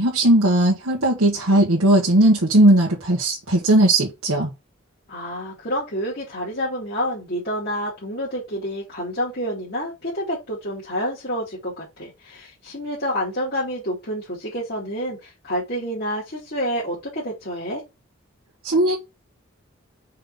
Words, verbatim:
혁신과 협력이 잘 이루어지는 조직 문화로 발, 발전할 수 있죠. 아, 그런 교육이 자리 잡으면 리더나 동료들끼리 감정 표현이나 피드백도 좀 자연스러워질 것 같아. 심리적 안정감이 높은 조직에서는 갈등이나 실수에 어떻게 대처해? 심리